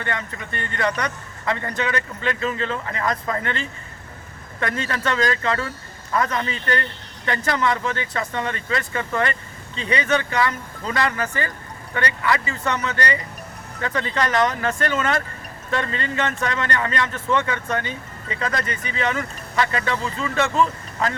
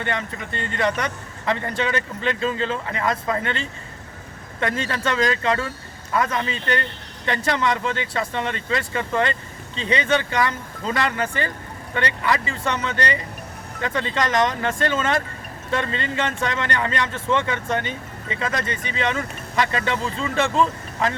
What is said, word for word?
आमचे प्रतिनिधी राहतात. आम्ही त्यांच्याकडे कंप्लेंट घेऊन गेलो आणि आज फायनली त्यांनी त्यांचा वेळ काढून आज आम्ही इथे त्यांच्या मार्फत एक शासनाला रिक्वेस्ट करतो आहे की हे जर काम होणार नसेल तर एक आठ दिवसामध्ये त्याचा निकाल लावा. नसेल होणार तर मिलिंद गांध साहेबांनी आम्ही आमच्या स्वखर्चाने एखादा जे सी बी आणून हा खड्डा बुजवून टाकू आणि